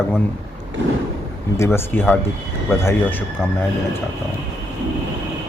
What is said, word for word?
आगमन दिवस की हार्दिक बधाई और शुभकामनाएं देना चाहता हूँ।